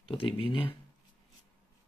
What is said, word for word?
Tutaj bienie.